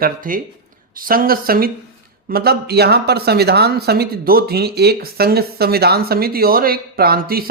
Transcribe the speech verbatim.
थे। संघ समिति मतलब यहाँ पर संविधान समिति दो थी, एक संघ संविधान समिति और एक प्रांतीय